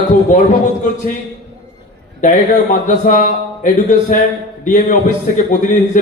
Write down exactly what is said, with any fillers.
খুব গর্ববোধ করছি ডাইরেক্টর মাদ্রাসা এডুকেশন ডিএমই অফিস থেকে প্রতিনিধি